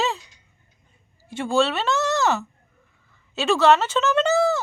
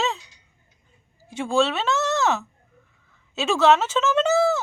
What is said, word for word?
কিছু বলবে না? একটু গানও শোনাবে না?